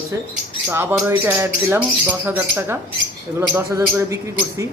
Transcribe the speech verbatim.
তো আবারও এটা অ্যাড দিলাম দশ হাজার টাকা। এগুলো দশ হাজার করে বিক্রি করছি।